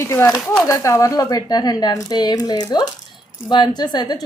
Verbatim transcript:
వీటి వరకు ఒక కవర్లో పెట్టానండి, అంతే, ఏం లేదు. బంచెస్ అయితే